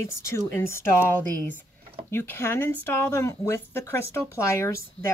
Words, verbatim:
to install these. You can install them with the crystal pliers that